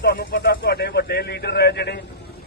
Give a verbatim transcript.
ਤੁਹਾਨੂੰ ਪਤਾ ਤੁਹਾਡੇ ਵੱਡੇ ਲੀਡਰ ਹੈ ਜਿਹੜੇ